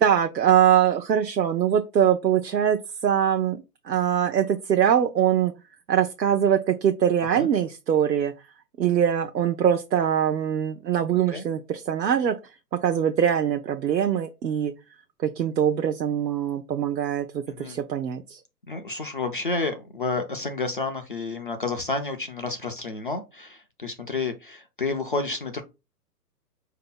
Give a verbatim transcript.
Так, а, хорошо. Ну вот, э, получается, м, а, этот сериал, он рассказывает какие-то Ага, реальные истории или он просто, м, на окей. вымышленных персонажах показывает реальные проблемы и каким-то образом, а, помогает вот это Мгм. все понять? Ну, слушай, вообще в С Н Г странах и именно Казахстане очень распространено. То есть смотри, ты выходишь с метро